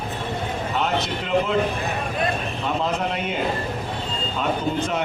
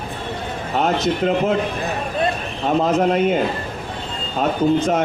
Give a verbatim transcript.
हा चित्रपट हा माझा नाहीये, हा तुमचा आहे.